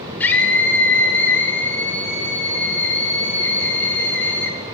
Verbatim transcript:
(no speech)